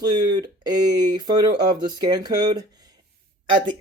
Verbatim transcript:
include a photo of the scan code at the